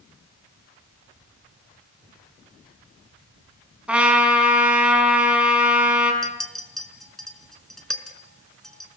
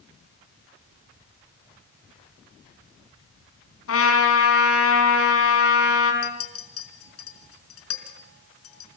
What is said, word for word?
(no speech)